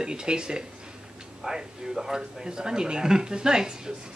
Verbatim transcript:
You taste it. I do the hardest thing. It's oniony. It's nice. Just